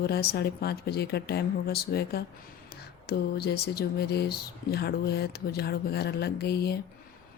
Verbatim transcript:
हो रहा है, साढ़े पाँच बजे का टाइम होगा सुबह का। तो जैसे जो मेरे झाड़ू है तो वो झाड़ू वगैरह लग गई है